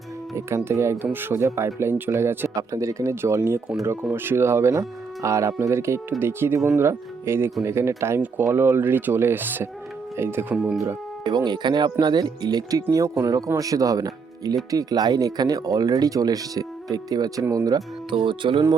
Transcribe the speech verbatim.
এখান থেকে একদম সোজা পাইপলাইন চলে গেছে। আপনাদের এখানে জল নিয়ে কোনো রকম অসুবিধা হবে না। আর আপনাদেরকে একটু দেখিয়ে দিই বন্ধুরা, এই দেখুন এখানে টাইম কল অলরেডি চলে এসছে, এই দেখুন বন্ধুরা। এবং এখানে আপনাদের ইলেকট্রিক নিয়েও কোনো রকম অসুবিধা হবে না, ইলেকট্রিক লাইন এখানে অলরেডি চলে এসেছে, দেখতেই পাচ্ছেন বন্ধুরা। তো চলুন